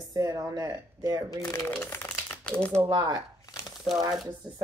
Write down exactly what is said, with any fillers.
said on that, that read is, it was a lot. So I just decided